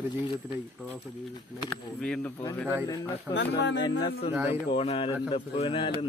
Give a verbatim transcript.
ജീവിതത്തിലേക്ക് പ്രവാസ ജീവിതത്തിലേക്ക് വീണ്ടും പോകാൻ